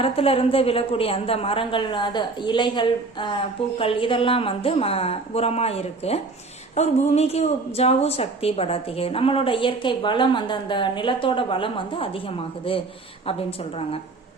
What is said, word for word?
மரத்துல இருந்து விழக்கூடிய அந்த மரங்கள், அது இலைகள், பூக்கள் இதெல்லாம் வந்து ம உரமா இருக்கு. ஒரு பூமிக்கு உப்ஜாவு சக்தி படாத்திகை, நம்மளோட இயற்கை வளம் வந்து அந்த நிலத்தோட வளம் வந்து அதிகமாகுது அப்படின்னு சொல்றாங்க.